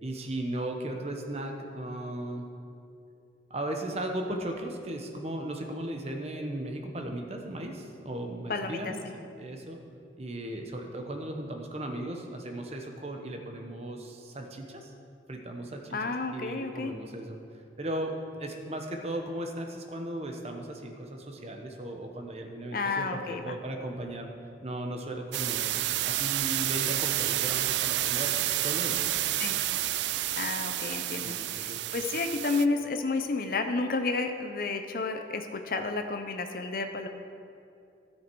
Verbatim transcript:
Y si no, ¿qué otro snack? Ah, a veces hago pochoclos, que es como, no sé cómo le dicen en México, palomitas, maíz o maíz Palomitas, sí. pilado, eso. Y sobre todo cuando nos juntamos con amigos, hacemos eso con y le ponemos salchichas, fritamos salchichas Ah, okey, y okey. comemos eso. Pero es más que todo como snacks es cuando estamos así en cosas sociales o o cuando hay algún evento así Ah, aparte, okey, como va. para acompañar. No, no suelo comer así veinte por ciento solamente para comer, solo eso. Sí. Ah, okey, entiendo. Sí, eso Pues sí. sí, aquí también es es muy similar. Nunca había, de hecho, escuchado la combinación de palo